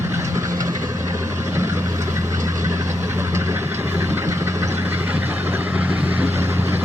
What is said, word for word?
(no speech)